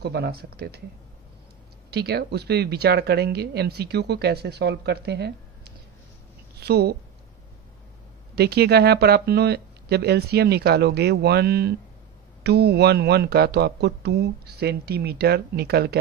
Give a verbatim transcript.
को बना सकते थे। ठीक है, उस पर भी विचार करेंगे, एमसीक्यू को कैसे सॉल्व करते हैं। सो देखिएगा यहाँ पर आपने जब एलसीएम निकालोगे वन टू वन वन का तो आपको टू सेंटीमीटर निकल के